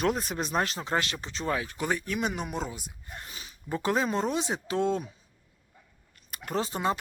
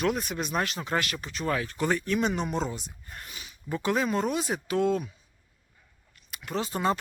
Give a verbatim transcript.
Бджоли себе значно краще почувають, коли іменно морози. Бо коли морози, то просто-напросто